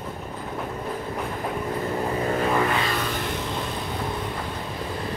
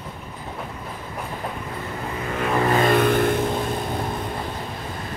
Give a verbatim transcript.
(no speech)